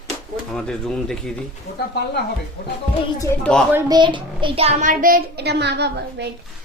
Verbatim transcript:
আমাদের রুম দেখিয়ে দিই। ওটা পাল্লা হবে, ওটা তো এই যে ডবল বেড, এটা আমার বেড, এটা মা বাবার বেড।